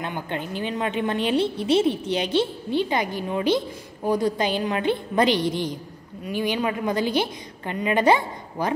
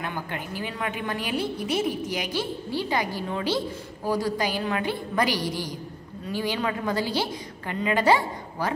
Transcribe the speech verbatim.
ನಮ್ಮ ಮಕ್ಕಳೇ ನೀವೇನು ಮಾಡಿರಿ, ಮನೆಯಲ್ಲಿ ಇದೇ ರೀತಿಯಾಗಿ ನೀಟಾಗಿ ನೋಡಿ ಓದುತ್ತಾ ಏನು ಮಾಡಿರಿ, ಬರೆಯಿರಿ. ನೀವೇನು ಮಾಡಿರಿ, ಮೊದಲಿಗೆ ಕನ್ನಡದ ವರ್ಣ